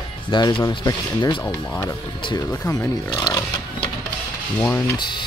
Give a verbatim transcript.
That is unexpected. And there's a lot of them, too. Look how many there are. One, two...